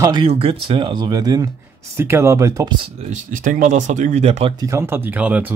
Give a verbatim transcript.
Mario Götze, also wer den Sticker da bei Tops, ich, ich denke mal, das hat irgendwie der Praktikant hat die gerade